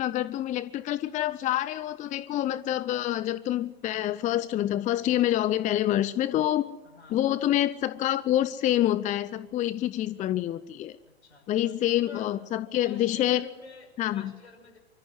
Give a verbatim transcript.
अगर तुम इलेक्ट्रिकल की तरफ जा रहे हो तो देखो मतलब अ, जब तुम फर्स्ट मतलब फर्स्ट ईयर में जाओगे पहले वर्ष में, तो हाँ। वो तुम्हें सबका कोर्स सेम होता है, सबको एक ही चीज पढ़नी होती है, अच्छा, वही सेम, तो सबके फर्स्ट विषय। फर्स्ट ईयर में हाँ हाँ। फर्स्ट ईयर में